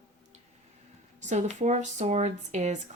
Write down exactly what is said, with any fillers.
So the Four of Swords is